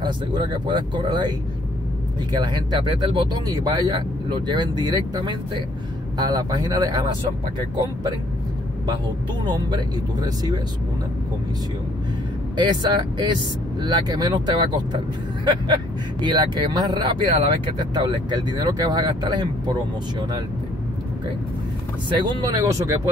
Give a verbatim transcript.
asegura que puedas correr ahí y que la gente apriete el botón y vaya, los lleven directamente a la página de Amazon para que compren bajo tu nombre y tú recibes una comisión. Esa es la que menos te va a costar y la que más rápida a la vez que te establezca. El dinero que vas a gastar es en promocionarte, ¿okay? Segundo negocio que puedes